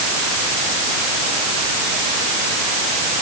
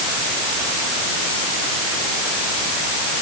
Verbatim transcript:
(no speech)